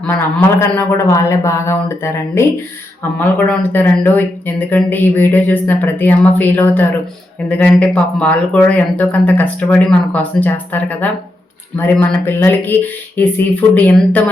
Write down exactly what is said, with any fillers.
మన అమ్మల కన్నా కూడా వాళ్ళే బాగా వండుతారండి. అమ్మలు కూడా వండుతారండి. ఎందుకంటే ఈ వీడియో చూసిన ప్రతి అమ్మ ఫీల్ అవుతారు. ఎందుకంటే పాపం వాళ్ళు కూడా ఎంతో కొంత కష్టపడి మన కోసం చేస్తారు కదా. మరి మన పిల్లలకి ఈ సీ ఫుడ్ ఎంత